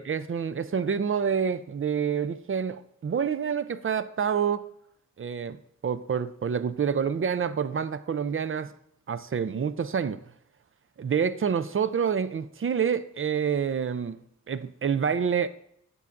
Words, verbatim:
Es un, es un ritmo de, de origen boliviano que fue adaptado eh, por, por- por la cultura colombiana, por bandas colombianas hace muchos años. De hecho, nosotros en, en Chile, eh, el, el baile